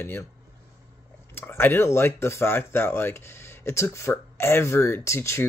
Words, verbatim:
opinion. I didn't like the fact that, like, it took forever to choose